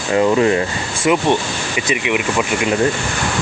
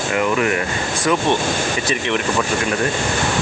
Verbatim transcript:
ஒரு சிவப்பு எச்சரிக்கை விடுக்கப்பட்டிருக்கின்றது.